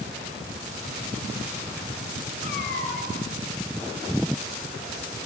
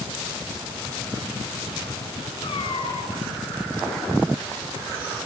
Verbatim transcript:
(no speech)